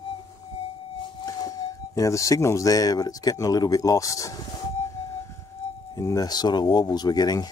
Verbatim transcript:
Now the signal's there, but it's getting a little bit lost in the sort of wobbles we're getting.